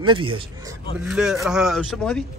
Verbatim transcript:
ما فيهاش. راه شنو هذه